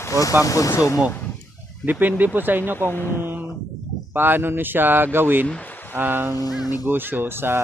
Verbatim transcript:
or pang-konsumo. Depende po sa inyo kung paano niyo siya gawin ang negosyo sa